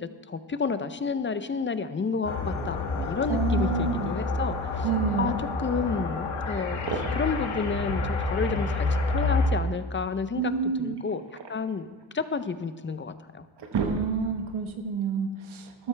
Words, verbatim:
이제 더 피곤하다. 쉬는 날이 쉬는 날이 아닌 것 같다. 막 이런 느낌이 들기도 아. 해서 아 네. 쪼끔 어 그런 부분은 저 저를 좀 잘 지탱하지 않을까 하는 생각도 음. 들고 약간 복잡한 기분이 드는 것 같아요. 아 그러시군요. 어